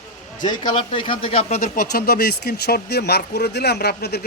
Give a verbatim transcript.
যেই কালারটা এখান থেকে আপনাদের পছন্দ হবে স্ক্রিনশট দিয়ে মার্ক করে দিলে আমরা আপনাদেরকে